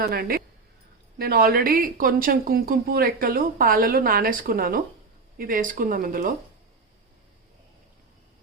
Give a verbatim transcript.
అండి నేను ఆల్రెడీ కొంచెం కుంకుమ పువ్వు రెక్కలు పాలలో నానేసుకున్నాను. ఇది వేసుకుందాం ఇందులో.